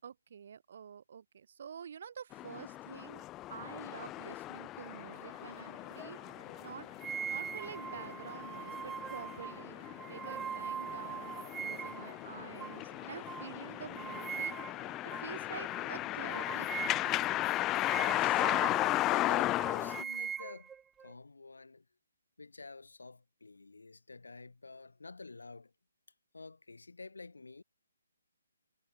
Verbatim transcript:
Okay, oh, okay. So, you know, the first things I noticed was like not not the like background looked properly, neither like uh, the smell into the movie feels like nothing I'm like a calm one, which have soft playlist type, uh, not the loud, uh, crazy type like me.